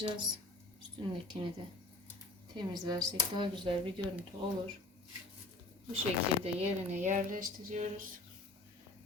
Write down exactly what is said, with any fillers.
Biraz üstündekini de temizlersek daha güzel bir görüntü olur. Bu şekilde yerine yerleştiriyoruz.